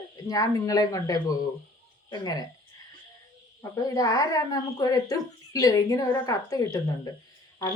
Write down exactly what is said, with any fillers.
ഞാൻ നിങ്ങളെ കൊണ്ടേ പോകും. എങ്ങനെ? അപ്പോൾ ഇതാരാന്ന് നമുക്കൊരെത്തുമില്ല. ഇങ്ങനെ ഓരോ കത്ത് കിട്ടുന്നുണ്ട്.